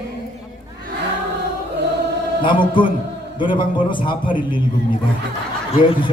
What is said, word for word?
나무꾼 노래방 번호 사팔일일구입니다. 외워주셔.